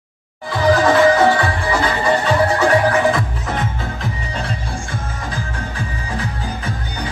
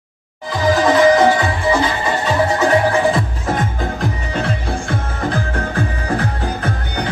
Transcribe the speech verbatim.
(no speech)